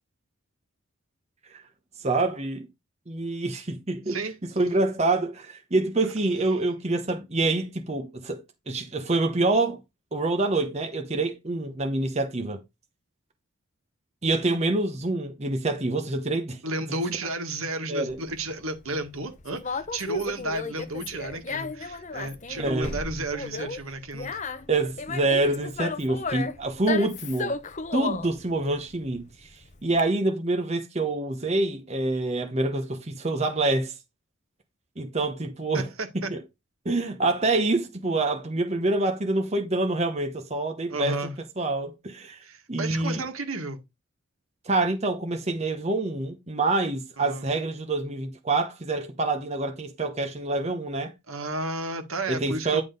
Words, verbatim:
sabe? E Sim. isso foi engraçado. E aí, tipo assim, eu, eu queria saber. E aí, tipo, sa- foi o meu pior roll da noite, né? Eu tirei um na minha iniciativa. E eu tenho menos um de iniciativa, ou seja, eu tirei Lendou tirar zeros. É. Lentou? Hã? Tirou o lendário. Lendou o tirar, né? Yeah, é, tirou o é. lendário zero de iniciativa, né? Quem não... yeah. É zero de iniciativa. Fui, fui o último. So cool. Tudo se moveu antes de mim. E aí, na primeira vez que eu usei, é, a primeira coisa que eu fiz foi usar Bless. Então, tipo... até isso, tipo, a minha primeira batida não foi dano, realmente. Eu só dei Bless uh-huh. no pessoal. E... Mas começaram que nível? Cara, então, eu comecei nível um, mas ah. as regras de dois mil e vinte e quatro fizeram que o Paladino agora tem Spellcasting no level um, né? Ah, tá, é. Ele tem, spell,